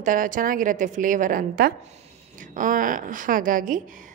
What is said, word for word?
ಒಂಥರ ಚೆನ್ನಾಗಿರುತ್ತೆ ಫ್ಲೇವರ್ ಅಂತ. ಹಾಗಾಗಿ